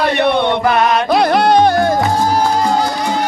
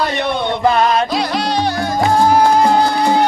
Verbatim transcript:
Yo,